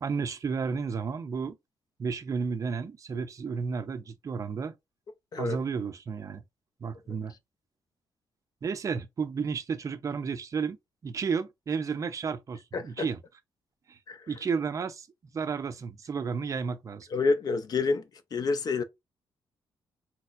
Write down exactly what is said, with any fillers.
Anne sütü verdiğin zaman bu beşik ölümü denen sebepsiz ölümler de ciddi oranda Evet. azalıyor dostum yani baktığında. Neyse bu bilinçte çocuklarımızı yetiştirelim. İki yıl emzirmek şart dostum. İki yıl. İki yıldan az zarardasın sloganını yaymak lazım. Öğretmiyoruz. Gelin gelirse